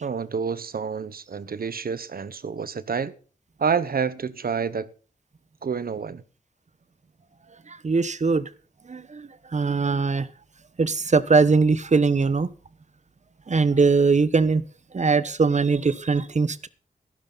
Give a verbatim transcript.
Oh, those sounds uh, delicious and so versatile. I'll have to try the quinoa one. You should. Uh, it's surprisingly filling, you know, and uh, you can add so many different things to.